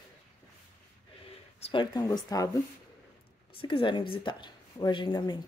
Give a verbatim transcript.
Espero que tenham gostado. Se quiserem visitar o agendamento